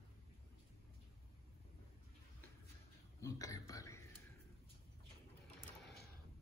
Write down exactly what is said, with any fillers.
Okay, buddy.